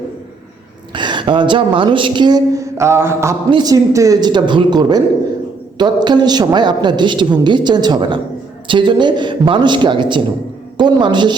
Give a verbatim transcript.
যা মানুষকে আপনি চিনতে যেটা ভুল করবেন, তৎকালীন সময় আপনার দৃষ্টিভঙ্গি চেঞ্জ হবে না। সেই জন্যে মানুষকে আগে চিনুন, কোন মানুষের